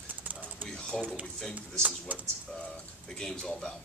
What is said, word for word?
Uh, we hope and we think that this is what uh, the game's all about.